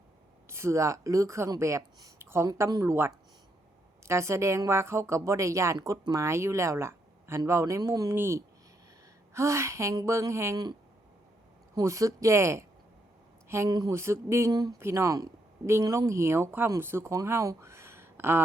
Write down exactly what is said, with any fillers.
เสื้อหรือเครื่องแบบของตำรวจก็แสดงว่าเขาก็บ่ได้ย่านกฎหมายอยู่แล้วล่ะหันเว้าในมุมนี้เฮ้ยแฮงเบิ่งแฮงหูสึกแย่แฮงหูสึกดิ่งพี่น้องดิ่งลงเหวความรู้สึกของเฮาอ่า